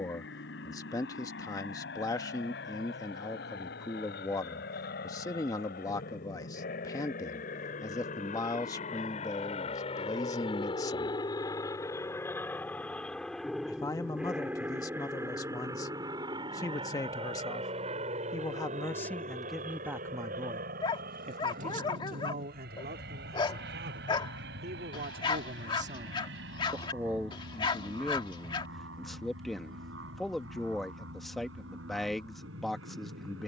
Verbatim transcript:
and spent his time splashing in and out of a pool of water, or sitting on a block of ice, panting as if the mild spring day was blazing midsummer. "If I am a mother to these motherless ones," she would say to herself, "he will have mercy and give me back my boy. If I teach them to know and love him as a father, he will watch over my son." The hole into the meal room and slipped in, full of joy at the sight of the bags, boxes, and bins.